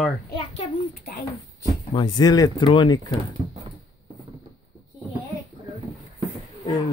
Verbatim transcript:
É aqui é muito quente. Mas eletrônica. Que eletrônica?